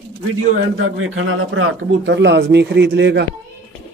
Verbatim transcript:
Video and तक वेखण वाला भरा कबूतर लाजमी खरीद लेगा।